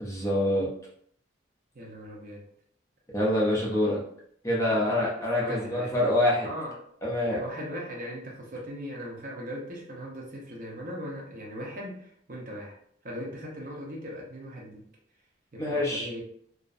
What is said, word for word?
بالظبط. يا نهار ابيض. يلا يا باشا دورك. كده انا انا خلاص كسبان بقى فرق كده واحد. اه. تمام. واحد واحد يعني انت خسرتني، انا مخ... ما جاوبتش، فانا هفضل صفر زي ما انا، وانا يعني واحد وانت واحد، فلو انت خدت النقطة دي تبقى اتنين واحد ليك. يبقى ايه؟ ماشي.